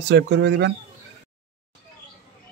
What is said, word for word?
Subscribe করে দিবেন।